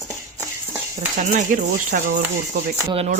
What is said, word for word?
ಚೆನ್ನಾಗಿ ರೋಸ್ಟ್ ಆಗೋವರೆಗೂ ಹುರ್ಕೋಬೇಕು. ಇವಾಗ ನೋಡಿ